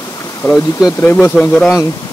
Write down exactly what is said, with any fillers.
Kalau jika travel seorang-seorang